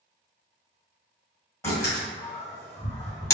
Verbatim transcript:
(no speech)